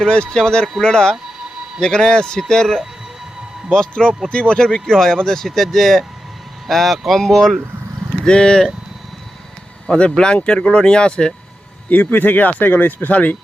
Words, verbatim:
চলে এসেছি আমাদের কুলেরা, যেখানে শীতের বস্ত্র প্রতি বছর বিক্রি হয়। আমাদের শীতের যে কম্বল, যে আমাদের ব্ল্যাঙ্কেটগুলো নিয়ে আসে ইউপি থেকে আসে, এগুলো স্পেশালি